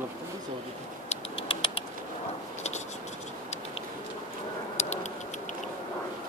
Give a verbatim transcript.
(no speech)